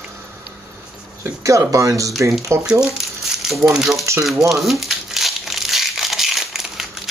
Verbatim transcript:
So Gutterbones has been popular. The one drop two one.